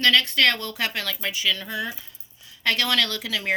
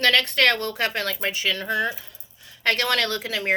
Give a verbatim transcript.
The next day I woke up and like my chin hurt. I go when I look in the mirror